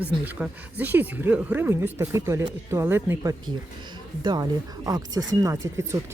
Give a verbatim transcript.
Знижка. За шість гривень ось такий туалетний папір. Далі акція сімнадцять відсотків